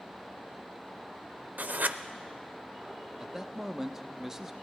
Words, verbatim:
At that moment, Missus